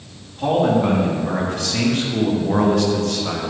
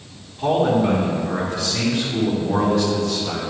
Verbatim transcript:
Hall and Bunyan are of the same school of moralist style.